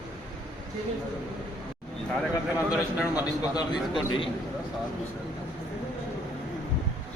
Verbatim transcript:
కార్యకర్తలు అందరూ వచ్చినాడు మళ్ళీ ఇంకోసారి తీసుకోండి.